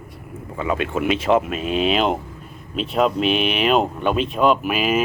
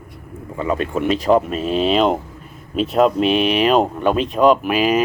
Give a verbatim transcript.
เพราะเราเป็นคนไม่ชอบแมวไม่ชอบแมวเราไม่ชอบแมว